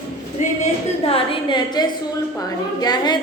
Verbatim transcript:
त्रिनेत्रधारी नैचे शूल पाणी, क्या है?